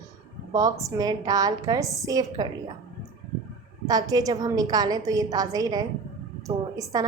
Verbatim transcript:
Box में डालकर save कर लिया ताकि जब हम निकालें तो ये ताज़ा ही रहे। तो इस तरह